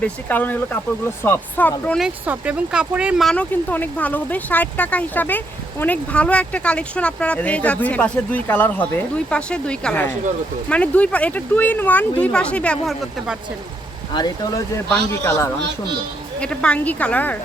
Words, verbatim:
বেশি কারণ এগুলো কাপড়গুলো সফট সফট অনেক সফট এবং কাপড়ের মানও কিন্তু অনেক ভালো হবে। ষাট টাকা হিসাবে অনেক ভালো একটা কালেকশন আপনারা পেয়ে যাচ্ছেন। দুই পাশে দুই কালার হবে, দুই পাশে দুই কালার, মানে দুই এটা টু ইন ওয়ান, দুই পাশে ব্যবহার করতে পারছেন। আর এটা হলো যে বাঙ্গি কালার, অনেক সুন্দর। এটা বাঙ্গি কালার,